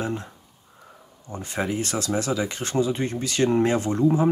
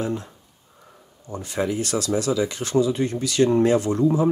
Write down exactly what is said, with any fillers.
Und fertig ist das Messer. Der Griff muss natürlich ein bisschen mehr Volumen haben.